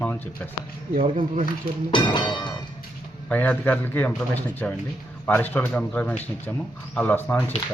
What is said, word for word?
అని చెప్పారు సార్. ఎవరికి ఇన్ఫర్మేషన్ ఇచ్చారండి? పై అధికారులకి ఇన్ఫర్మేషన్ ఇచ్చామండి, ఫారెస్ట్ వాళ్ళకి ఇన్ఫర్మేషన్ ఇచ్చాము, వాళ్ళు వస్తున్నామని చెప్పారు.